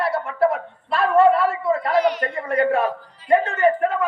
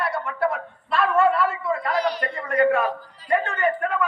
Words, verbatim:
நான் ஒரு நாளைக்கு ஒரு கழகம் செய்யவில்லை என்றால் என்னுடைய சிரமம்